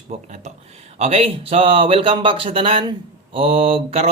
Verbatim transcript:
Facebook na to. Okay, so welcome back sa tanan o karon